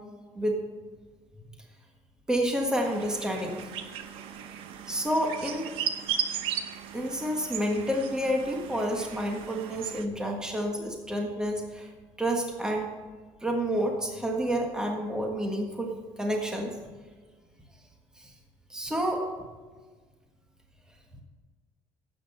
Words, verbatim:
with patience and understanding. So, in instance, mental clarity, forest mindfulness, interactions, strengthens trust and promotes healthier and more meaningful connections. So,